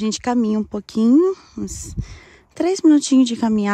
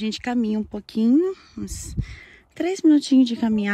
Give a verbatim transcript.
A gente caminha um pouquinho, uns três minutinhos de caminhada.